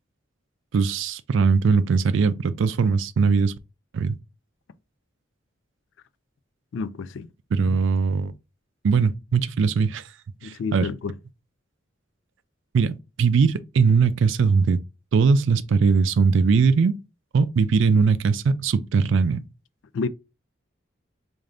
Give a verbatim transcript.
Pues probablemente me lo pensaría, pero de todas formas, una vida es una vida. No, pues sí, Pero bueno, mucha filosofía. sí, A tal ver, cual. mira, vivir en una casa donde todas las paredes son de vidrio o vivir en una casa subterránea. Vi-